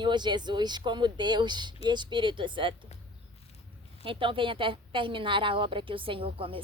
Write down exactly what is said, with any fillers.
Senhor Jesus, como Deus e Espírito Santo. Então venha ter, terminar a obra que o Senhor começou.